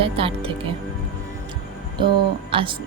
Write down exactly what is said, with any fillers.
তার থেকে। তো আস